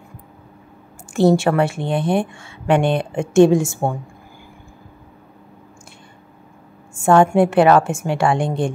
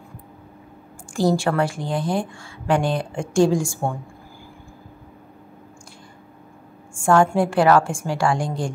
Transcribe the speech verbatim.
तीन चम्मच लिए हैं मैंने टेबल स्पून। साथ में फिर आप इसमें डालेंगे